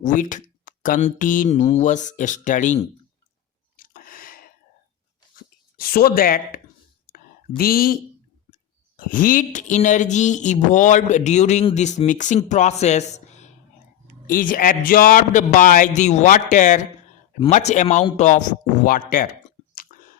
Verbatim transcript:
with continuous studying, so that the heat energy evolved during this mixing process is absorbed by the water, much amount of water.